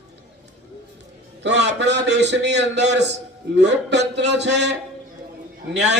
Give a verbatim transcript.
તો આપણા દેશની અંદર લોકતંત્ર છે, ન્યાય